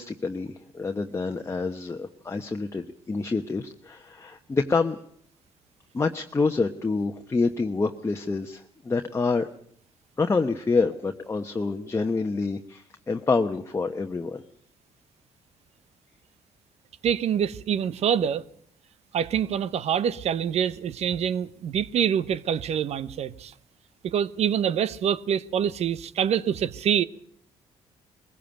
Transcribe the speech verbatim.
holistically rather than as uh, isolated initiatives, they come much closer to creating workplaces that are not only fair but also genuinely empowering for everyone. Taking this even further, I think one of the hardest challenges is changing deeply rooted cultural mindsets. Because even the best workplace policies struggle to succeed